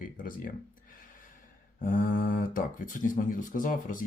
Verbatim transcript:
роз'єм. Так, відсутність магніту сказав, роз'єм